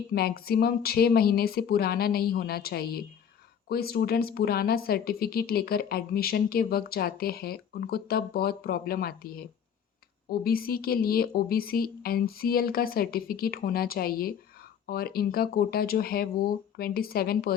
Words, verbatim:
Maximum छः महीने से पुराना नहीं होना चाहिए। कोई स्टूडेंट्स पुराना सर्टिफिकेट लेकर एडमिशन के वक्त जाते हैं, उनको तब बहुत प्रॉब्लम आती है। ओबीसी के लिए ओबीसी एनसीएल का सर्टिफिकेट होना चाहिए और इनका कोटा जो है वो सत्ताईस